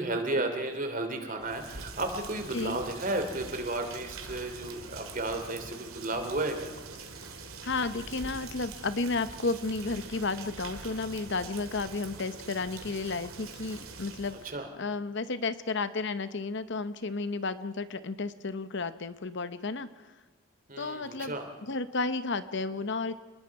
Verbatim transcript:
Healthy आती है, जो हेल्दी खाना है, आपने कोई हुँ। बदलाव देखा है अपने परिवार में इससे जो आपकी आदत है इससे कुछ बदलाव हुआ है क्या? हाँ, देखिए ना मतलब अभी मैं आपको अपनी घर की बात बताऊँ तो ना मेरी दादी माँ का अभी हम टेस्ट कराने के लिए लाए थे कि मतलब अच्छा, अ, वैसे टेस्ट कराते रहना चाहिए ना तो हम छह महीने बाद उनका ट टेस्ट ज़रूर कराते हैं फुल बॉडी का ना। तो हुँ, अच्छा, मतलब घर का ही खाते हैं वो ना और